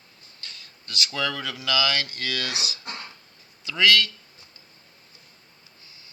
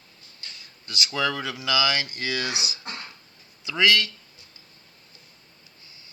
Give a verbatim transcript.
The square root of nine is three.